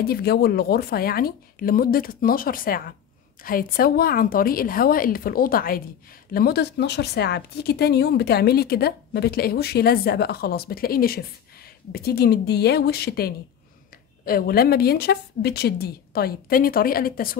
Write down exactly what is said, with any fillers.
عادي في جو الغرفة يعني لمدة اتناشر ساعة، هيتسوى عن طريق الهواء اللي في الأوضة عادي لمدة اتناشر ساعة. بتيجي تاني يوم بتعملي كده ما بتلاقيهوش يلزق بقى خلاص، بتلاقيه نشف، بتيجي مدياه وش تاني، ولما بينشف بتشديه. طيب تاني طريقة للتسوية